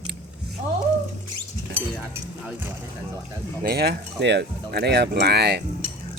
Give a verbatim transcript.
นี่ฮะเนี่ยอันนี้ครับลาย